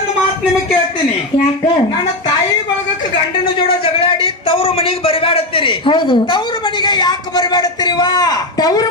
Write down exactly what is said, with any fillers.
ಮಾತು ನಿಮಗೆ ಕೇಳ್ತೀನಿ. ಯಾಕ? ನನ್ನ ತಾಯಿ ಬಳಗಕ್ಕೆ ಗಂಡನ ಜೋಡ ಜಗಳಾಡಿ ತವ್ರ ಮನೆಗೆ ಬರಬೇಡತ್ತೀರಿ. ಹೌದು. ತವ್ರ ಮನೆಗೆ ಯಾಕೆ ಬರಬೇಡತ್ತೀರಿವಾ? ತವ್ರ